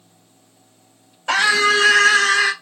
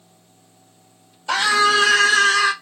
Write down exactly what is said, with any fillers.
(no speech)